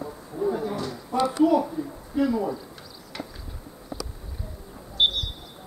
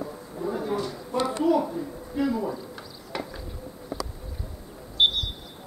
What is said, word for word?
Подсохли спиной.